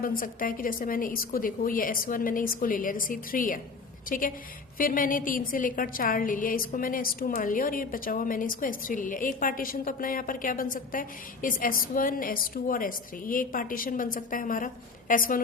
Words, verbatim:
बन सकता है कि जैसे मैंने इसको देखो, ये एस वन मैंने इसको ले लिया, जैसे थ्री है, ठीक है, फिर मैंने तीन से लेकर चार ले लिया, इसको मैंने एस टू मान लिया और ये बचा हुआ मैंने इसको एस थ्री ले लिया। एक पार्टीशन तो अपना यहाँ पर क्या बन सकता है, इस एस वन, एस टू और एस थ्री, ये एक पार्टीशन बन सकता है हमारा। S one